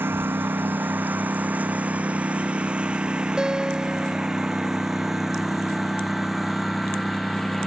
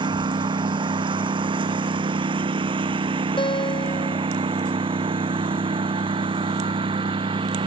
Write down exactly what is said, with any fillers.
(no speech)